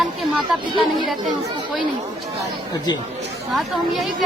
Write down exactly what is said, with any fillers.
के माता पिता नहीं रहते हैं उसको कोई नहीं पूछता है जी। हाँ तो हम यही